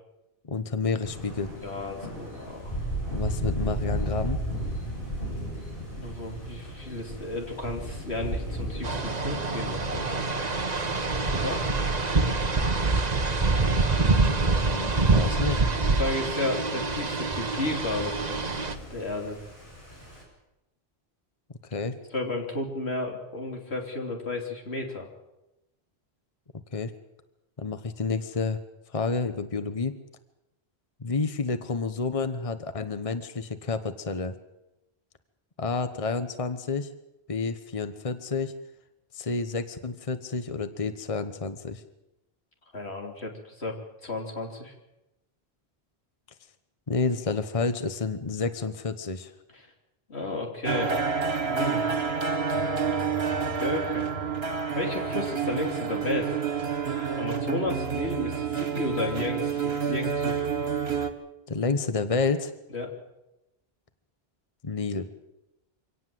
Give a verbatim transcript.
Unter Meeresspiegel. Ja, so, was mit Marianengraben? Also, wie viel ist, äh, du kannst ja nicht zum tiefsten Punkt gehen. Ich sage jetzt ja, der tiefste Gefriergrad der Erde. Okay. Das war beim Toten Meer ungefähr vierhundertdreißig Meter. Okay. Dann mache ich die nächste Frage über Biologie. Wie viele Chromosomen hat eine menschliche Körperzelle? A dreiundzwanzig, B vierundvierzig, C sechsundvierzig oder D zweiundzwanzig? Keine Ahnung, ich hätte gesagt zweiundzwanzig. Nee, das ist leider falsch. Es sind sechsundvierzig. Ah, okay. Okay, okay. Welcher Fluss ist der längste der Welt? Amazonas, Nil, Mississippi oder Yangtze? Der längste der Welt? Ja. Nil.